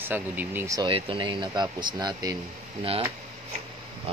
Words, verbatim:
Sa good evening. So ito na yung natapos natin na